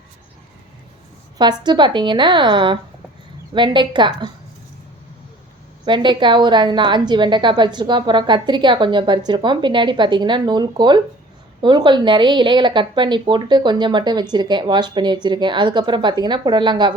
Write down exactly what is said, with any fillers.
First பார்த்திங்கன்னா வெண்டைக்காய் வெண்டைக்காய் ஒரு அஞ்சு வெண்டைக்காய் பறிச்சிருக்கோம். அப்புறம் கத்திரிக்காய் கொஞ்சம் பறிச்சிருக்கோம். பின்னாடி பார்த்திங்கன்னா நூல்கோல் நூல்கோல் நிறைய இலைகளை கட் பண்ணி போட்டுட்டு கொஞ்சம் மட்டும் வச்சுருக்கேன், வாஷ் பண்ணி வச்சுருக்கேன். அதுக்கப்புறம் பார்த்திங்கன்னா புடலங்காய்